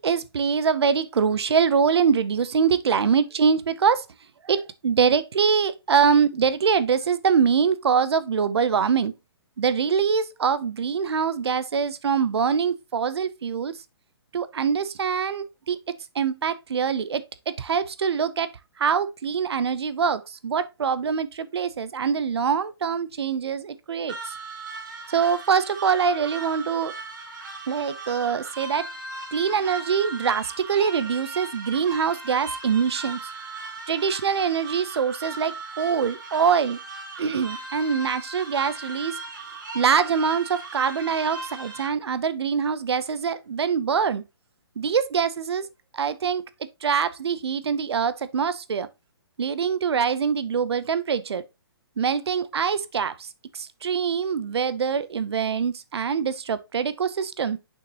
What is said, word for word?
is plays a very crucial role in reducing the climate change because it directly um, directly addresses the main cause of global warming, the release of greenhouse gases from burning fossil fuels. To understand the its impact clearly, it it helps to look at how clean energy works, what problem it replaces, and the long term changes it creates. So first of all, I really want to like uh, say that clean energy drastically reduces greenhouse gas emissions. Traditional energy sources like coal, oil, and natural gas release large amounts of carbon dioxide and other greenhouse gases when burned. These gases, I think, it traps the heat in the Earth's atmosphere, leading to rising the global temperature, melting ice caps, extreme weather events, and disrupted ecosystem.